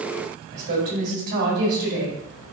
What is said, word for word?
I spoke to Missus Todd yesterday.